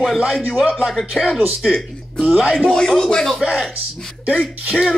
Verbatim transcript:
light you up like a candlestick. Light Boy, you up with like facts. They kill